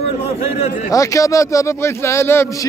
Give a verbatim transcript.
هكا انا بغيت العالم